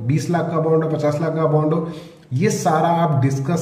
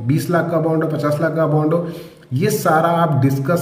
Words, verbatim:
बीस लाख का बॉन्ड हो, पचास लाख का बॉन्ड हो, ये सारा आप डिस्कस